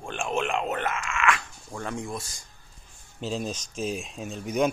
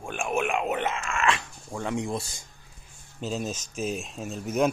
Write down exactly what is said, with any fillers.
Hola, hola, hola. Hola amigos. Miren, este, en el video